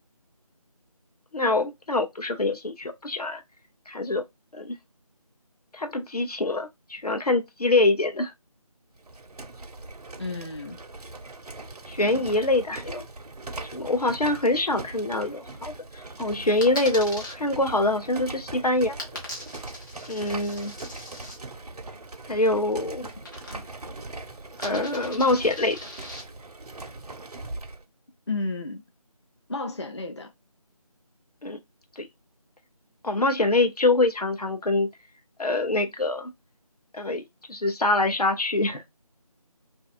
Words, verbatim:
那我那我不是很有兴趣，我不喜欢看这种，嗯，太不激情了，喜欢看激烈一点的。嗯，悬疑类的还有什么？我好像很少看到有好的。哦，悬疑类的我看过好的，好像都是西班牙。嗯，还有呃冒险类的。嗯，冒险类的。嗯，对。哦，冒险类就会常常跟呃那个呃就是杀来杀去。